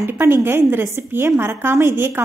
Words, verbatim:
கண்டிப்பாக நீங்கள் இந்த ரெசிபியை மறக்காமல் இதே